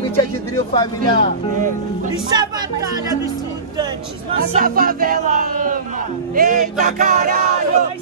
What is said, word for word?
de trio familiar. Isso é batalha dos estudantes, nossa favela ama. Eita caralho!